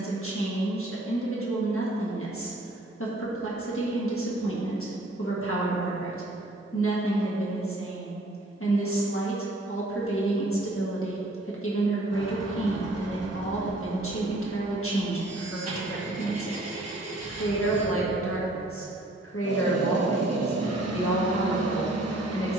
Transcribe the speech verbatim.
of change, of individual nothingness, of perplexity and disappointment, overpowered Margaret. Nothing had been the same, and this slight, all-pervading instability had given her greater pain than if all had been too eternally changed for her to recognize it. Creator of light and darkness, creator of all things, the all-powerful, and